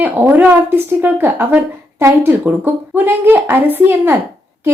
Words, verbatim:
ഓരോ ആർട്ടിസ്റ്റുകൾക്ക് അവർ ടൈറ്റിൽ കൊടുക്കും. പുനങ്കെ അരസി എന്നാൽ